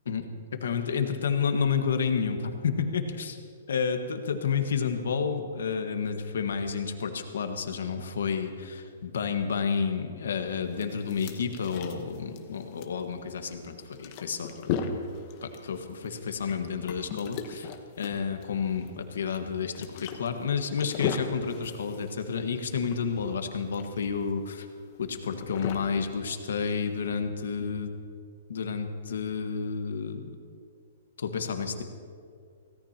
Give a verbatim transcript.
Uhum. Epá, eu, ent- entretanto, não, não me enquadrei em nenhum, pá. Eh, t- t- também fiz handball, eh, mas foi mais em desporto escolar, ou seja, não foi bem, bem eh, dentro de uma equipa ou, ou- ou alguma coisa assim. Pronto, foi, foi só, pá, foi, foi, foi só mesmo dentro da escola, eh, como atividade extracurricular, mas, mas cheguei já contra outras escolas, etcétera. E gostei muito de handball. Eu acho que handball foi o, o desporto que eu mais gostei durante, durante. Estou a pensar bem se